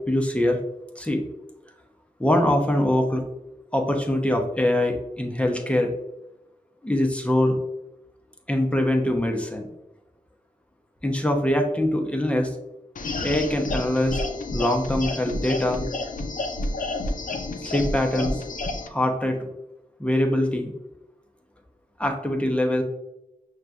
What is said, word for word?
use here. See, one often overlooked opportunity of A I in healthcare is its role in preventive medicine. Instead of reacting to illness, A I can analyze long term health data, sleep patterns, heart rate variability, activity level,